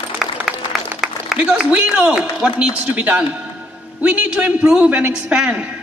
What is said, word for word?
Because we know what needs to be done. We need to improve and expand